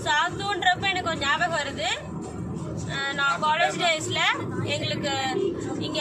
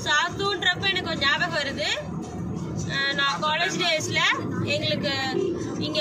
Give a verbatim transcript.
சாத்துன்றப்ப எனக்கு கொஞ்சம் ஞாபகம் வருது. நான் காலேஜ் டேஸ்ல எங்களுக்கு இங்க